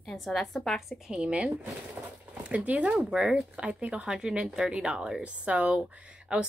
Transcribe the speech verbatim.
And so that's the box it came in. And these are worth, I think, one hundred thirty dollars. So I was